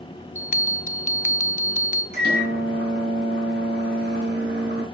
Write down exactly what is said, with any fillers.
(no speech)